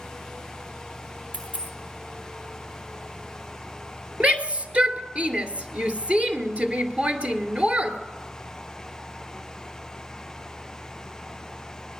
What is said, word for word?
Mister Penis, you seem to be pointing north.